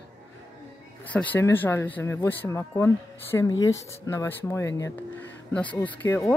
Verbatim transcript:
со всеми жалюзями. восемь окон, семь есть, на восьмое нет. У нас узкие окна.